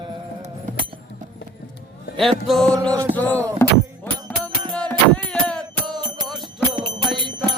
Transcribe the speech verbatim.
এত নষ্ট